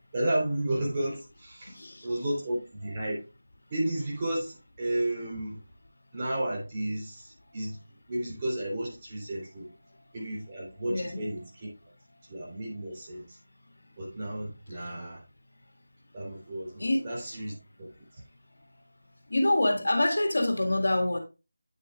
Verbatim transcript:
that that movie was not was not up to the hype. Maybe it's because um nowadays is maybe it's because I watched it recently. Maybe if I'd watched it Yeah. when it came out, it would have made more sense. But now, nah, that movie was not You, that series was not it. you know what? I've actually thought of another one.